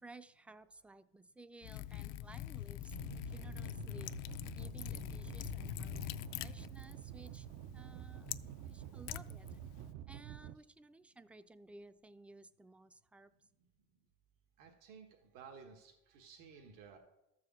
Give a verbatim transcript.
Fresh herbs like basil and lime leaves generously, giving the dishes an aroma freshness which uh, which I love it. And which Indonesian region do you think use the most herbs? I think Balinese cuisine, the